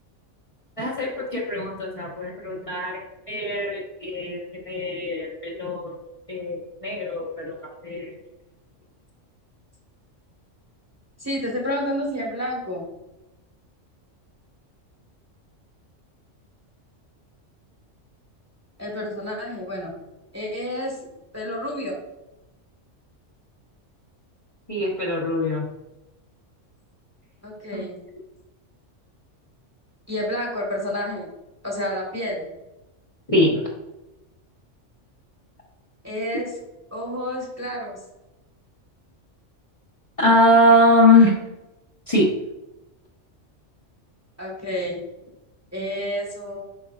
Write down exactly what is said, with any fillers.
Vas a saber por qué pregunto, o sea, puedes preguntar, él eh, tiene pelo eh, negro, pelo café. Sí, te estoy preguntando si es blanco. El personaje, bueno, es pelo rubio. Sí, es pelo rubio. Ok. Y es blanco el personaje, o sea, la piel. Sí. Es ojos claros. Um, sí. Ok. Es un